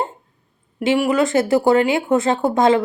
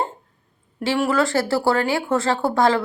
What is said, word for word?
ডিমগুলো সেদ্ধ করে নিয়ে খোসা খুব ভালো